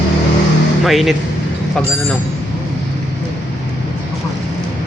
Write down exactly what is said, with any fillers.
Mainit pag ano no.